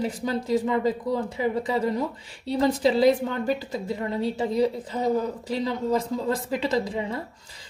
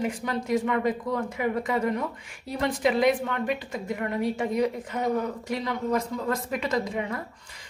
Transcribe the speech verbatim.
Next month use ಮಾಡಬೇಕು ಅಂತ ಹೇಳಬೇಕಾದ್ರೂ ಈ ಮಂತ್ ಸ್ಟೆರಿಲೈಸ್ ಮಾಡಿಬಿಟ್ಟು ತೆಗೆದಿಡೋಣ, ನೀಟಾಗಿ ಕ್ಲೀನ್ ಒರೆಸ್ ಒರೆಸ್ಬಿಟ್ಟು ತೆಗೆದಿಡೋಣ.